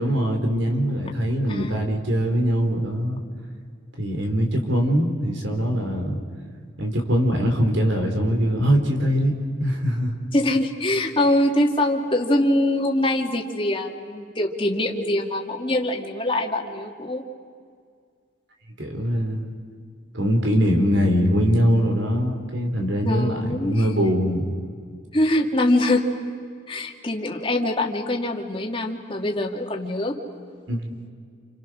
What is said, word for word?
Đúng rồi, tin nhắn lại thấy là người ta đi chơi với nhau rồi đó, thì em mới chất vấn, thì sau đó là em chất vấn bạn nó không trả lời, xong mới kêu là thôi chia tay đi. Chia tay đi. Ờ, thế sao tự dưng hôm nay dịp gì à? Kiểu kỷ niệm gì mà bỗng nhiên lại nhớ lại bạn người yêu cũ? Kiểu ờ, cũng kỷ niệm ngày quen nhau rồi đó, cái thành ra nhớ lại cũng hơi Đấy. buồn. Năm kỷ niệm em với bạn ấy quen nhau được mấy năm mà bây giờ vẫn còn nhớ. Ừ.